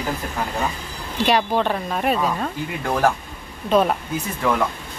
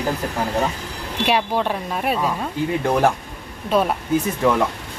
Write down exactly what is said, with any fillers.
Items చెప్పాను కదా, gap border అన్నారు. అదేనా? ఇవి డోలా. డోలా దిస్ ఇస్ డోలా.